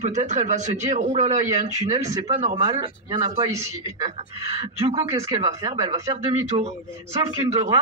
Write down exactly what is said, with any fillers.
peut-être elle va se dire « Oh là là, il y a un tunnel, c'est pas normal, il n'y en a pas ici. » Du coup, qu'est-ce qu'elle va faire? Ben, elle va faire demi-tour. Sauf qu'une de droite,